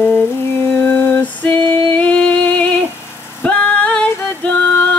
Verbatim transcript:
You see